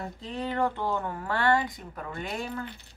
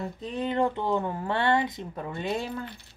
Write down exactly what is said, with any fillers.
Tranquilo, todo normal, sin problemas.